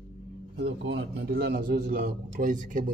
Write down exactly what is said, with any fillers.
Naweza kuona tunaendelea na zoezi la kutoa hizi cable